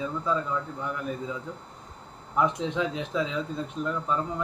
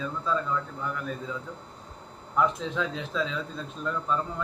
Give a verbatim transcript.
జరుగుతారు కాబట్టి బాగా లేదు ఈరోజు ఫాస్ట్ చేసా చేస్తారు రేవతి లక్ష్మి లాగా పరమ